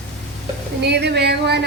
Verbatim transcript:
ഇനി ഇത് വേഗവാൻ